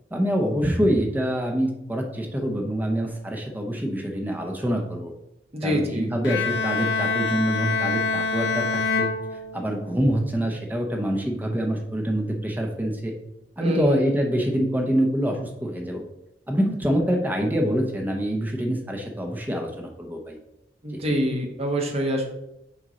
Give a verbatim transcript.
আমি আ অবশ্যই এটা আমি করার চেষ্টা করব এবং আমি আমার স্যারের সাথে অবশ্যই বিষয়টি নিয়ে আলোচনা করব। জি, কারণ জি। এভাবে আসলে কাজের চাপের জন্য যখন কাজের চাপও একটা থাকছে, আবার ঘুম হচ্ছে না সেটাও একটা মানসিকভাবে আমার শরীরের মধ্যে প্রেশার ফেলছে। আমি তো হুম, এটা বেশিদিন কন্টিনিউ করলে অসুস্থ হয়ে যাব। আপনি খুব চমৎকার একটা আইডিয়া বলেছেন। আমি এই বিষয়টা নিয়ে স্যারের সাথে অবশ্যই আলোচনা করব ভাই। জি। জি, অবশ্যই আস